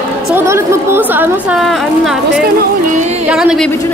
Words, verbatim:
So, ulit mag-post sa ano sa ano natin. Post ka na ulit. Kaya nga nagbibidyo